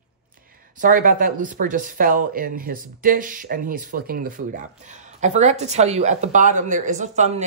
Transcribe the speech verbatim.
Sorry about that. Loose spray just fell in his dish and he's flicking the food out. I forgot to tell you at the bottom, there is a thumbnail.